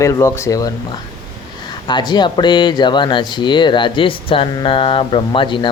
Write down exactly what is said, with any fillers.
block સેવનમાં આજે આપણે જવાના છીએ રાજસ્થાનના બ્રહ્માજીના